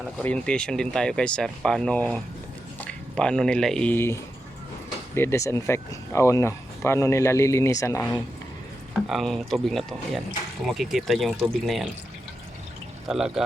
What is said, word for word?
Nag-orientation din tayo kay sir paano paano nila i-disinfect o no, paano nila lilinisan ang ang tubig na to. Yan, kung makikita niyo yung tubig na yan, talaga